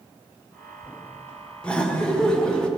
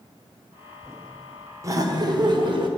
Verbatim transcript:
(no speech)